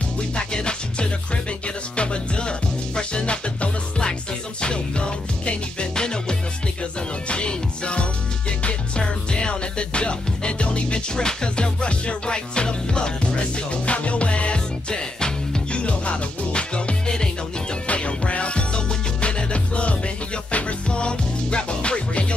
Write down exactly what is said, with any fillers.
We pack it up to the crib and get us from a dub. Freshen up and throw the slacks and some silk on. Can't even enter with no sneakers and no jeans on. You get turned down at the door and don't even trip, cause they'll rush you right to the floor. And so calm your ass down. You know how the rules go. It ain't no need to play around. So when you enter the club and hear your favorite song, grab a freak and